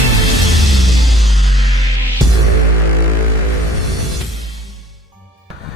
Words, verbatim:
(no speech)